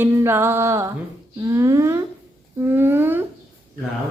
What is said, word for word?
กินบ่อืมอืม